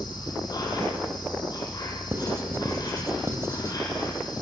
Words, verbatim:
(no speech)